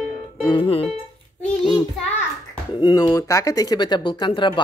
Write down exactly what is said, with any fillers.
Угу. Или так? Ну, так это если бы это был контрабас.